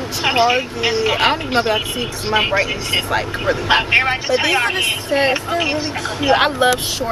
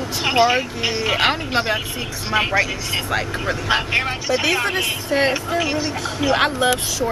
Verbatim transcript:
Target. I don't even know if y'all can see because my brightness is like really high. But these are the sets. They're really cute. I love short